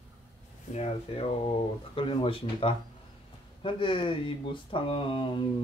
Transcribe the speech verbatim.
안녕하세요, 닭걸리는 옷입니다. 현재 이 무스탕은